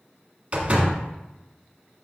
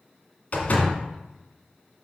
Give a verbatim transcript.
(no speech)